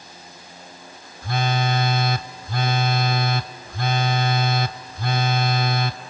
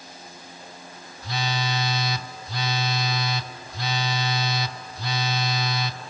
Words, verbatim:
(no speech)